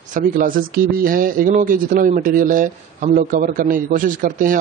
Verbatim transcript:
सभी क्लासेस की भी हैं। इग्नू के जितना भी मटेरियल है हम लोग कवर करने की कोशिश करते हैं।